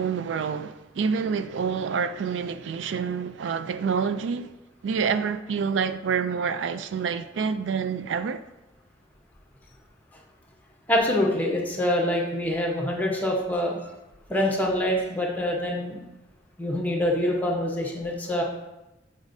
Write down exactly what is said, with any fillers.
own world, even with all our communication uh, technology? Do you ever feel like we're more isolated than ever? Absolutely. It's uh, like we have hundreds of uh, friends online, but uh, then you need a real conversation. It's uh,